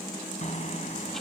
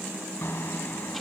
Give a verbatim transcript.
(no speech)